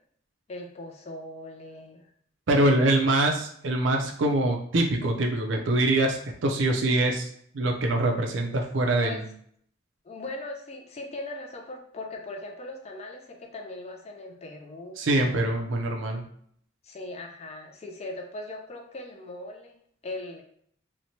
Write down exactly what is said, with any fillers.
el pozole. Pero el, el más, el más como típico, típico, que tú dirías, esto sí o sí es lo que nos representa fuera del... Pues, bueno, sí, sí tienes razón, por- porque por ejemplo los tamales sé que también lo hacen en Perú. Sí, pero es muy normal. Sí, ajá, sí, cierto. Pues yo creo que el mole, el,